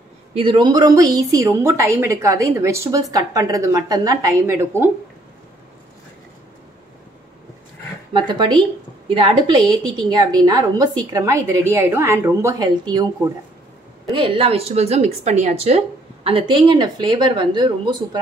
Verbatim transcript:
இது ரொம்ப ரொம்ப ஈஸி, ரொம்ப டைம் எடுக்காது. இந்த வெஜிடபிள்ஸ் கட் பண்றது மட்டும்தான் டைம் எடுக்கும். மற்றபடி இதை அடுப்புல ஏத்திட்டீங்க அப்படின்னா ரொம்ப சீக்கிரமா இது ரெடி ஆயிடும் அண்ட் ரொம்ப ஹெல்த்தியும் கூட. எல்லா வெஜிடபிள்ஸும் மிக்ஸ் பண்ணியாச்சு. அந்த தேங்காய் எண்ணெய் ஃபிளேவர் வந்து ரொம்ப சூப்பரா